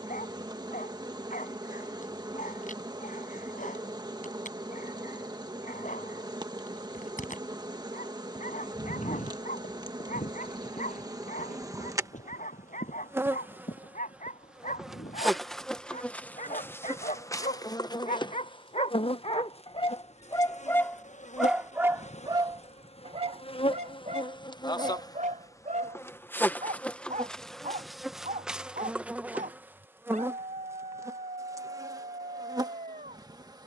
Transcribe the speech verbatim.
(no speech)